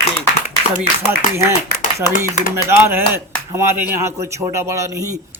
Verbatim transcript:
के सभी साथी हैं, सभी जिम्मेदार हैं। हमारे यहाँ कोई छोटा बड़ा नहीं,